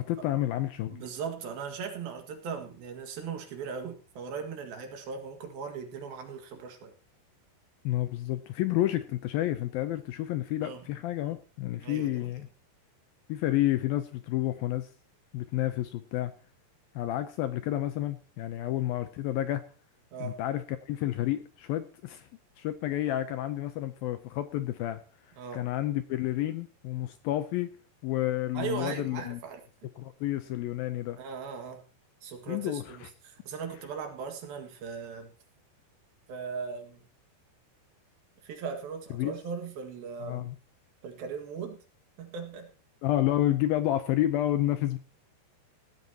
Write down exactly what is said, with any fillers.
ارتيتا عامل عامل شغل. بالظبط، انا شايف ان ارتيتا يعني سنه مش كبير قوي، فقريب من اللعيبه شويه، فممكن هو اللي يديلهم عامل الخبره شويه. اه بالظبط، وفي بروجكت، انت شايف، انت قادر تشوف ان في، لا في اه. حاجه اهو يعني، في ايوه ده حقيقي. في فريق، في ناس بتروح وناس بتنافس وبتاع. على عكس قبل كده مثلا، يعني اول ما ارتيتا ده جه، انت اه. عارف كان مين في الفريق؟ شويه شويه مجاية يعني. كان عندي مثلا في في خط الدفاع، كان اه. عندي بيلرين ومصطفي ايوه والواد ايوه، عارف عارف. السقراطيس اليوناني اه ده. اه اه. مين دول؟ سقراطيس ومست... بس انا كنت بلعب بارسنال في في فيفا في بيس. ألفين وتسعتاشر في ال... اه في الكارير مود. اه، لو تجيب يقعدوا على الفريق بقى وننافس.